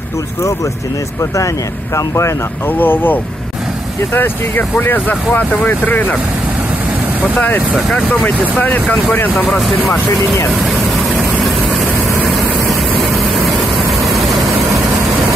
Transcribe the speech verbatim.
В Тульской области на испытаниях комбайна Ловол. Китайский Геркулес захватывает рынок. Пытается. Как думаете, станет конкурентом Ростельмаш или нет?